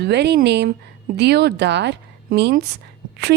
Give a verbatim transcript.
very name Deodar means tree.